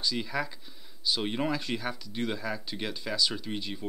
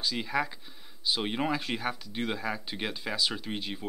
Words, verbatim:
hack, so you don't actually have to do the hack to get faster three G, four